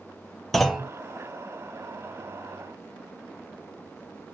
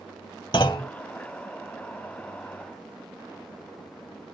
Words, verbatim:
(no speech)